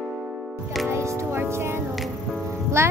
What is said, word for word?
Guys, to our channel.